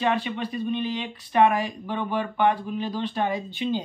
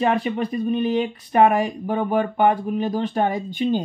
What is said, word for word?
चारशे पस्तीस गुणिले एक स्टार आहे बरोबर पाच गुणिले दोन स्टार आहे शून्य.